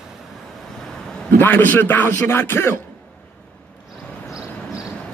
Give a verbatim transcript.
The Bible said, thou shalt not kill.